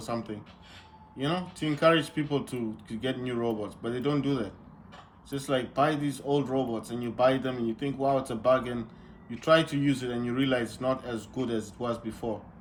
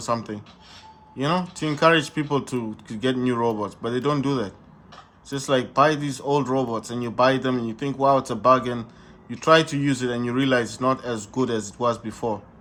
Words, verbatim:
something, you know, to encourage people to, to get new robots, but they don't do that. It's just like buy these old robots and you buy them and you think, wow, it's a bargain. You try to use it and you realize it's not as good as it was before.